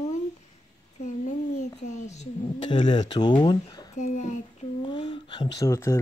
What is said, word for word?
ثمانية وعشرين ثلاثون ثلاثون خمسة وثلاثين